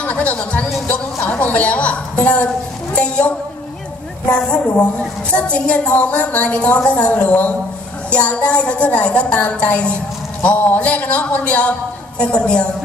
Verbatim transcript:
ถ้าเกิดแบบฉันยกน้องสาวให้พงไปแล้วอ่ะเราจะยกนางข้าหลวงทรัพย์สินเงินทองมากมายในท้องพระนางหลวงอยากได้เท่าไหร่ก็ตามใจอ๋อแลกกันน้องคนเดียวแค่คนเดียว